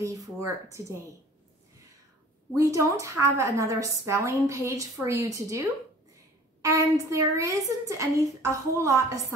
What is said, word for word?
for today. We don't have another spelling page for you to do, and there isn't any a whole lot aside